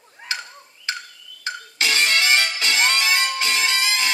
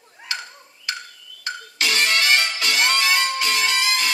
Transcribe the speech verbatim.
(no speech)